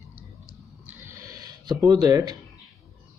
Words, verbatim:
Suppose that